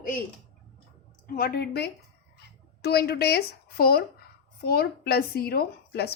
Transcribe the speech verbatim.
A. What will it be? two into two is four. four plus zero plus